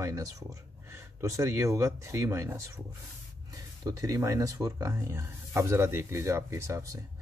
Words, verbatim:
Minus four, तो sir ये होगा थ्री माइनस फोर। तो थ्री माइनस फोर कहाँ है? यहाँ। अब ज़रा देख लीजिए आपके हिसाब से,